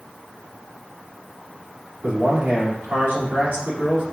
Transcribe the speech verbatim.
With one hand, Tarzan grasped the girl's